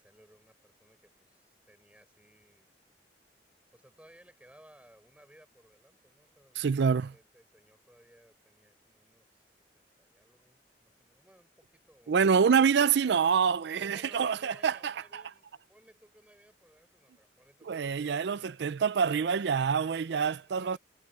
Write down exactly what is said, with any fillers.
Marcelo era una persona que pues tenía así, o sea, todavía le quedaba una vida por delante, ¿no? O sea, Sí, claro. este señor todavía tenía como unos sesenta y algo, más o menos, bueno, un poquito, Bueno, una vida así no, güey. bueno, No. una vida, una vida, ponle tú que una vida por delante, no, pero ponle tú que una Güey, ya vida, de los setenta para arriba ya, güey, ya estás más